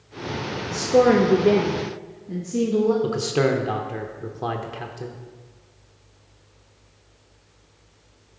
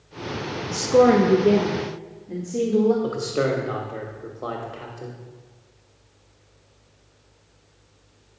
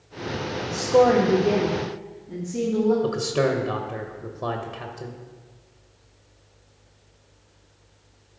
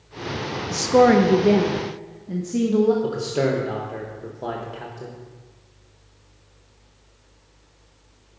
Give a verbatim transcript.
Scoring began, and seeing the look astern, Doctor, replied the captain.